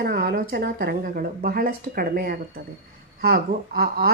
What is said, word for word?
ಆಲೋಚನಾ ತರಂಗಗಳು ಬಹಳಷ್ಟು ಕಡಿಮೆಯಾಗುತ್ತದೆ ಹಾಗೂ ಆ